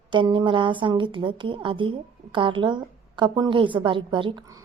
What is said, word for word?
त्यांनी मला सांगितलं की आधी कारलं कापून घ्यायचं बारीक बारीक